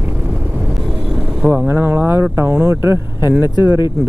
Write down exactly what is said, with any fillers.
അപ്പോൾ അങ്ങനെ നമ്മൾ ആ ഒരു ടൗൺ വിട്ട് എൻ എച്ച് കയറിയിട്ടുണ്ട്.